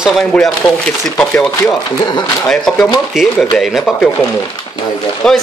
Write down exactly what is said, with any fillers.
Só vai embrulhar pão com esse papel aqui, ó. Mas é papel manteiga, velho, não é papel comum.